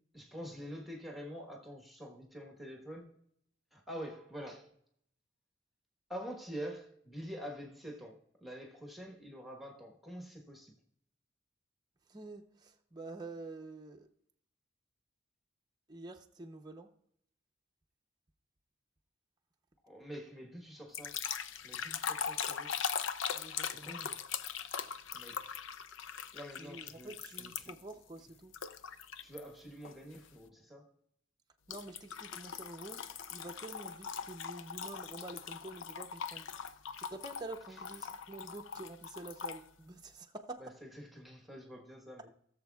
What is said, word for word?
Je pense que je l'ai noté carrément. Attends, je sors vite fait mon téléphone. Ah ouais, voilà. Avant-hier, Billy avait dix-sept ans. L'année prochaine, il aura vingt ans. Comment c'est possible? Bah, euh, hier c'était le Nouvel An. Oh mec, mais d'où tu sors ça? Mais d'où tu sors ça, sérieux? Oui, je sais pas. Mec, là maintenant, tu Tu- En fait, veux, je suis tu, trop fort, quoi, c'est tout. tu veux absolument gagner, frérot, c'est ça? Non, mais je t'explique, mon cerveau, il va tellement vite que l'humain normal comme toi ne peut pas comprendre. Tu te rappelles tout à l'heure quand je te dis mon dos qui remplissait la salle? Bah, c'est ça. Bah, c'est exactement ça, je vois bien ça, mec.